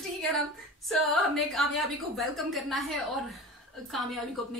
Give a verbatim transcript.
ठीक है ना। सो so, हमने कामयाबी को वेलकम करना है और कामयाबी को अपने